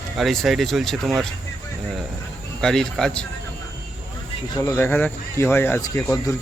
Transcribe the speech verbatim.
আর এই সাইডে চলছে তোমার গাড়ির কাজ। চলো দেখা যাক কি হয় আজকে, কতদূর